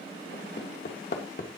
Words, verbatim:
(no speech)